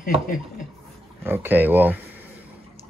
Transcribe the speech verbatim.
Okay, well,